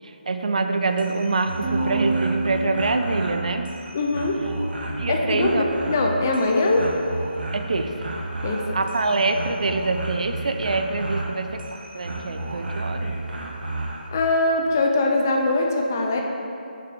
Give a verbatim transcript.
Essa madrugada o Marcos foi pra Recife pra ir pra Brasília, né? Uhum. E é terça? Não, é amanhã? É terça. terça. A palestra deles é terça e a entrevista vai ser quarta, né? Que é às oito horas. Ah, porque oito horas da noite a palestra?